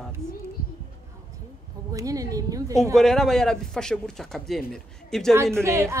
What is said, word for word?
ubwo nyine ni imyumvire ubwo rero aba yarabifashe gutya akabyemera ibyo bintu rero